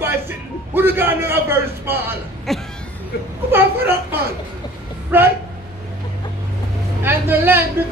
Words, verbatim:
I sit, who the guy are very small. Come on for that man. Right? And the land